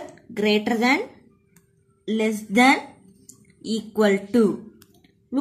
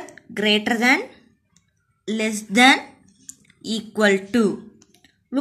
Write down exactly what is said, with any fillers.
greater than, less than, equal to.